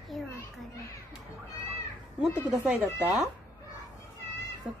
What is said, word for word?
もっとくださいだった？そっか。